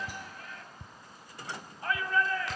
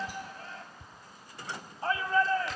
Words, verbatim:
Are you ready?